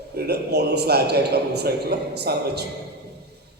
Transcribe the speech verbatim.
വീട് മുകളിൽ ഫ്ലാറ്റ് ആയിട്ടുള്ള റൂഫായിട്ടുള്ള സാധനം വെച്ചു.